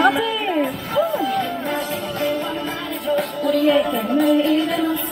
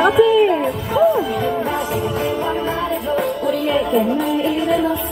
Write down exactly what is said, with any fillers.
앞에 우리에게 내 이름은